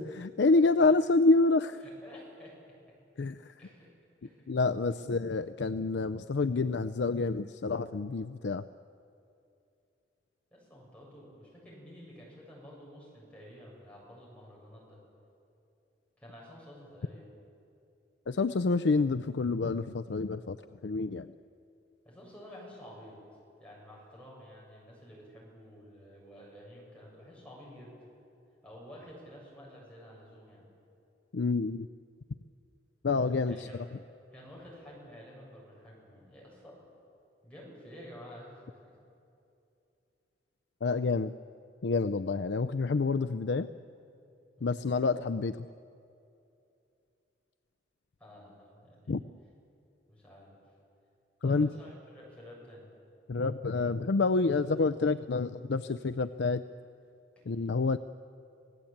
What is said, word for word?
عيني جت على سنيورة. لا بس كان مصطفى الجن هزقه جامد الصراحة في البيف بتاعه. لسه انت برضه مش فاكر مين اللي كان شاتم برضه مسلم تقريبا بتاع برضه المهرجانات ده. كان عصام صاصا تقريبا. عصام صاصا ماشي يندب في كله بقى له الفترة دي، بقى فترة حلوين يعني. عصام صاصا ده بحسه عبيط، يعني مع احترامي يعني الناس اللي بتحبه وال- واغانيه والكلام ده بحسه عبيط جدا، او واخد في نفسه مقلب زيادة عن اللزوم يعني. امم لا هو جامد يعني كان الصراحة. كان واخد حجم اعلامي اكبر من حجمه، يعني ايه اصلا جامد في ايه يا جماعة؟ لا جامد، جامد والله يعني. أنا ما كنتش بحبه برضه في البداية، بس مع الوقت حبيته. آه يعني مش عارف. طب انت كمان بتسمع مين في الراب في الراب تاني؟ الراب آه، بحب أوي، آه، زي ما قلت لك، ن- نفس الفكرة بتاعت اللي هو